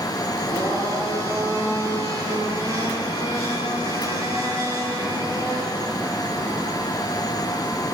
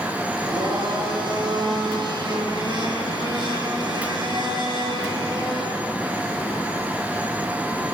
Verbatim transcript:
(no speech)